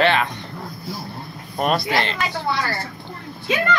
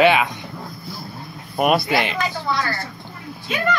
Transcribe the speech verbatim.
Yeah. Mustang. Get in the water. Get in the